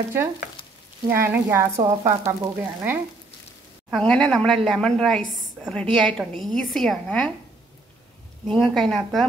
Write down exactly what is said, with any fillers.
ഞാൻ gas off ആക്കാൻ പോവുകയാണ്. അങ്ങനെ നമ്മുടെ ലെമൺ റൈസ് റെഡി ആയിട്ടുണ്ട്. ഈസിയാണ്. നിങ്ങൾക്ക് അതിനകത്ത്